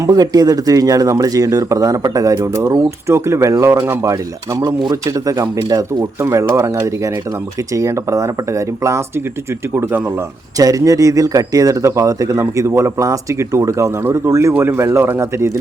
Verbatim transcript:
കമ്പ് കട്ട് ചെയ്തെടുത്ത് കഴിഞ്ഞാൽ നമ്മൾ ചെയ്യേണ്ട ഒരു പ്രധാനപ്പെട്ട കാര്യമുണ്ട്. റൂട്ട് സ്റ്റോക്കിൽ വെള്ളം ഇറങ്ങാൻ പാടില്ല. നമ്മൾ മുറിച്ചെടുത്ത കമ്പിൻ്റെ അകത്ത് ഒട്ടും വെള്ളം ഇറങ്ങാതിരിക്കാനായിട്ട് നമുക്ക് ചെയ്യേണ്ട പ്രധാനപ്പെട്ട കാര്യം പ്ലാസ്റ്റിക് ഇട്ട് ചുറ്റി കൊടുക്കുക എന്നുള്ളതാണ്. ചരിഞ്ഞ രീതിയിൽ കട്ട് ചെയ്തെടുത്ത ഭാഗത്തേക്ക് നമുക്ക് ഇതുപോലെ പ്ലാസ്റ്റിക് ഇട്ട് കൊടുക്കാവുന്നതാണ്. ഒരു തുള്ളി പോലും വെള്ളം ഇറങ്ങാത്ത രീതിയിൽ